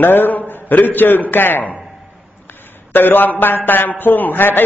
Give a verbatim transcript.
nương rứ chừng càng từ đoàn ba tam phum hai